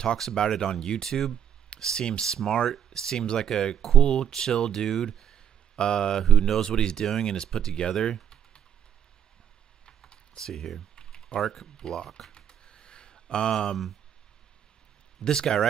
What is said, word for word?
talks about it on YouTube. Seems smart. Seems like a cool, chill dude uh, who knows what he's doing and is put together. Let's see here. Arc Block. Um, this guy, right?